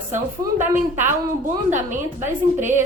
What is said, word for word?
fundamental no bom andamento das empresas.